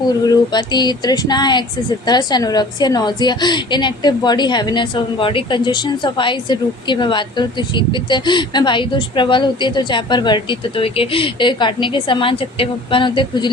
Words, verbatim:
पूर्व रूप, अति तृष्णा, excessive thirst, anorexia, nausea, inactive body, heaviness of body, congestions of eyes। रूप की मैं बात करूँ तो शीत पित्त में वायु दोष प्रबल होती है, तो चाहे परवर्ती तत्व के काटने के समान चकत्ते उत्पन्न होते, खुजली